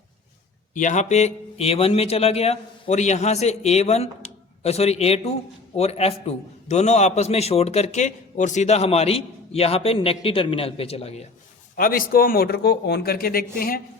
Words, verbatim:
यहाँ पे ए वन में चला गया और यहाँ से ए वन सॉरी ए टू और एफ टू दोनों आपस में शॉर्ट करके और सीधा हमारी यहाँ पे नेगेटिव टर्मिनल पे चला गया। अब इसको मोटर को ऑन करके देखते हैं।